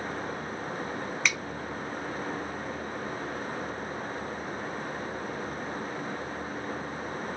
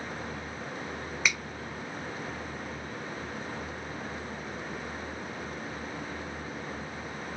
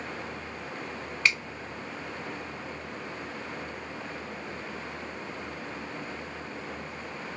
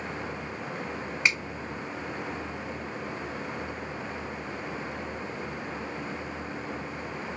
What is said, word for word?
(no speech)